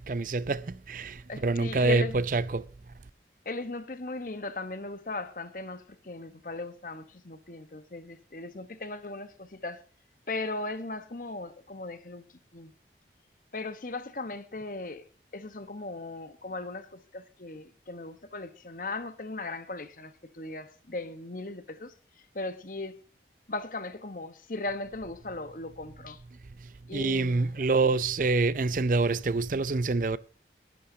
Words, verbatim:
camiseta, pero Sí, nunca y de el, pochaco. el Snoopy es muy lindo, también me gusta bastante, más porque a mi papá le gustaba mucho Snoopy, entonces este, de Snoopy tengo algunas cositas, pero es más como, como de Hello Kitty. Pero sí, básicamente, esas son como, como algunas cositas que, que me gusta coleccionar. No tengo una gran colección, así que tú digas de miles de pesos, pero sí es básicamente como si realmente me gusta lo, lo compro. Y Y mm, los eh, encendedores, ¿te gustan los encendedores?